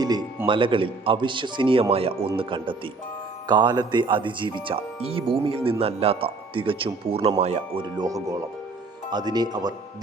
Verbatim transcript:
ിലെ മലകളിൽ അവിശ്വസനീയമായ ഒന്ന് കണ്ടെത്തി. കാലത്തെ അതിജീവിച്ച ഈ ഭൂമിയിൽ നിന്നല്ലാത്ത തികച്ചും പൂർണ്ണമായ ഒരു ലോഹഗോളം. അതിനെ അവർ